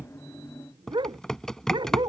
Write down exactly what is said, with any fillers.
(no speech)